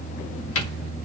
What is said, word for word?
(no speech)